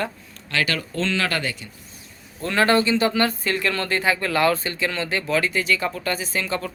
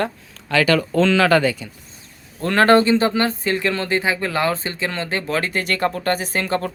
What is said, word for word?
আর এটা হলো ওড়নাটা দেখেন, ওড়নাটাও কিন্তু আপনার সিল্কের মধ্যেই থাকবে, লাহোর সিল্কের মধ্যে। বডিতে যে কাপড়টা আছে সেম কাপড়